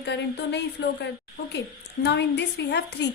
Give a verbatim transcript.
current तो नहीं flow कर. Okay, now in this we have three